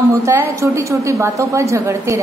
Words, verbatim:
होता है छोटी छोटी बातों पर झगड़ते रहते